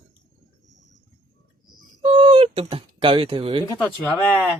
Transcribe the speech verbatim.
Tụt tang, cởi thử. Cái tao chữa về.